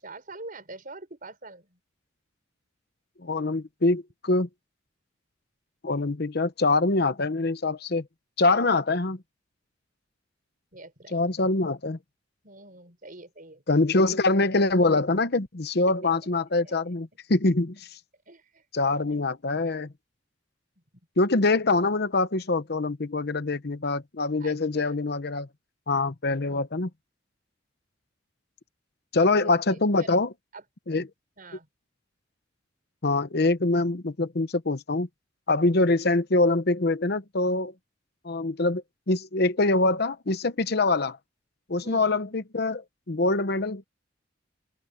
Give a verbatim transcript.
चार साल में आता है श्योर कि पांच साल में? ओलंपिक ओलंपिक यार चार में आता है मेरे हिसाब से। चार में आता है हाँ। Yes right. चार साल में आता है। हम्म सही है सही है। कंफ्यूज करने के लिए बोला था ना कि श्योर पांच में आता है चार में। चार में आता है। क्योंकि देखता हूँ ना, मुझे काफी शौक है ओलंपिक वगैरह देखने का। अभी जैसे अच्छा। जेवलिन वगैरह हाँ पहले हुआ था ना। चलो अच्छा तुम देखते हैं बताओ। अब। ए, हाँ। हाँ एक मैं मतलब तुमसे पूछता हूँ। अभी जो रिसेंटली ओलंपिक हुए थे ना, तो अ, मतलब इस एक तो ये हुआ था, इससे पिछला वाला उसमें हम्म। Olympic gold medal